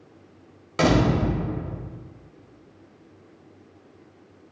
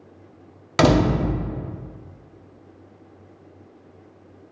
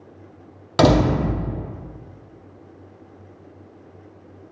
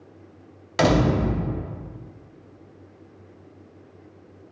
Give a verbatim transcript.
(no speech)